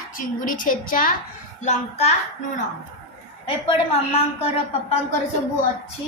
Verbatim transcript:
चिंगुड़ी छेचा लंका लुण एपटे मामांकर पापांकर सब अच्छी